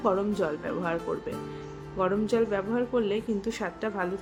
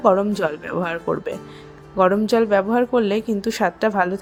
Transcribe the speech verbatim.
গরম জল ব্যবহার করবে। গরম জল ব্যবহার করলে কিন্তু স্বাদটা ভালো